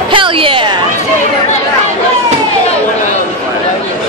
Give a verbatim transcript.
Hell yeah!